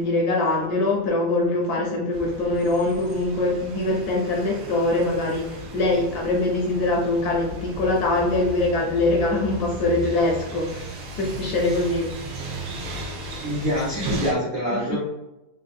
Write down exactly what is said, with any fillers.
di regalarglielo, però voglio fare sempre quel tono ironico, comunque divertente al lettore. Magari lei avrebbe desiderato un cane di piccola taglia e lui regala, le regala un pastore tedesco, queste scene così. Mi piace, mi piace tra l'altro.